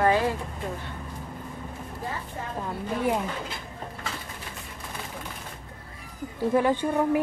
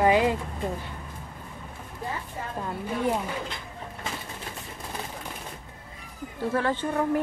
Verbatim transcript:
A Héctor también. ¿Tú se los churros míos?